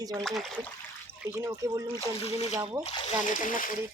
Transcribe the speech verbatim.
জলটা একটু, ওই জন্য ওকে বললাম চল দুজনে যাবো, রান্না টান্না করে